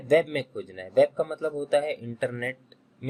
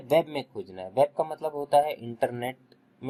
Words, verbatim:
Web में खोजना है। वेब का मतलब होता है इंटरनेट